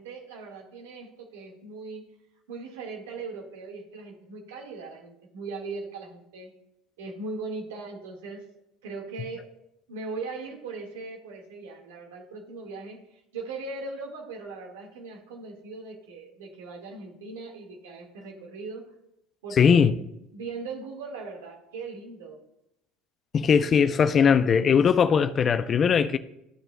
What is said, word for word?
gente, la verdad, tiene esto que es muy, muy diferente al europeo y es que la gente es muy cálida, la gente es muy abierta, la gente es muy bonita, entonces creo que me voy a ir por ese, por ese viaje. La verdad, el próximo viaje, yo quería ir a Europa, pero la verdad es que me has convencido de que, de que vaya a Argentina y de que haga este recorrido, porque Sí, viendo en Google, la verdad, qué lindo. es que sí, es fascinante. Europa puede esperar. Primero hay que